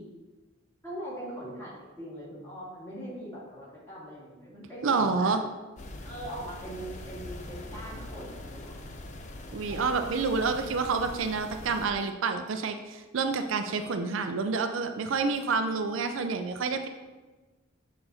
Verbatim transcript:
ข้างในเป็นขนไก่จริงเลยคุณอ้อมันไม่ได้มีแบบนวัตกรรมอะไรอย่างเงี้ยมันเป็นหรอเออออกมาเป็นเป็นเป็นด้านขนวีอ้อแบบไม่รู้แล้วก็คิดว่าเขาแบบใช้นวัตกรรมอะไรหรือเปล่าแล้วก็ใช้ร่วมกับการใช้ขนห่านร่วมด้วยก็แบบไม่ค่อยมีความรู้ไงส่วนใหญ่ไม่ค่อยได้